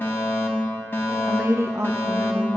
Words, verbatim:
A lady ought to know